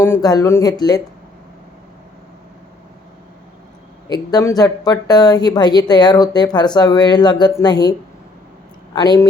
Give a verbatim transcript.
घालून घेतलेत. एकदम झटपट ही भाजी तयार होते, फारसा वेळ लागत नाही. आणि मी